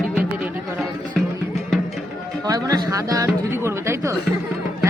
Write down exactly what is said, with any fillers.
বেঁধে রেডি করা হচ্ছে। সবাই মনে হয় সাদা আর ঝুড়ি করবে, তাই তো?